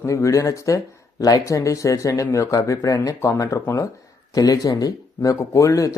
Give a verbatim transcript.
మీ video నచ్చితే like చేయండి, share చేయండి, మీ యొక్క అభిప్రాయాన్ని కామెంట్ రూపంలో తెలియచేయండి. మీ యొక్క కోళ్ళు